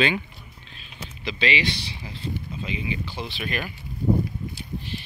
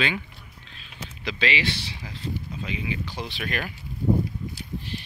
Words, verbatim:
The base, if, if I can get closer here,